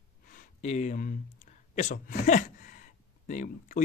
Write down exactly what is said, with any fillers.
Eh, eso. eh, hoy